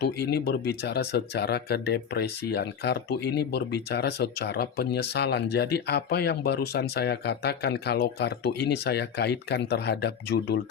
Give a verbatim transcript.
Kartu ini berbicara secara kedepresian. Kartu ini berbicara secara penyesalan. Jadi apa yang barusan saya katakan, kalau kartu ini saya kaitkan terhadap judul